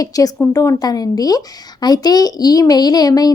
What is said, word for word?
Check చేసుకుంటూ ఉంటానండి. అయితే ఈ మెయిల్ ఏమైంది